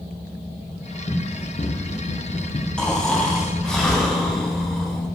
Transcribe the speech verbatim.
(no speech)